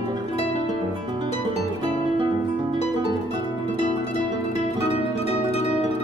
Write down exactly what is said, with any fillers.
(no speech)